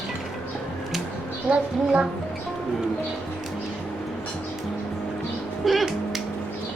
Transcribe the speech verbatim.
น่ากินนะ